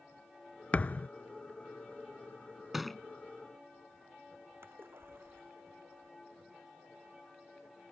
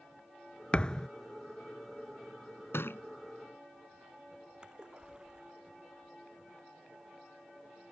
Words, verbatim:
(no speech)